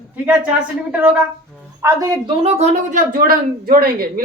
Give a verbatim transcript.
ठीक है, चार सेंटीमीटर होगा। अब देखिए दोनों घनों को जब जोड़ेंगे जोड़ेंगे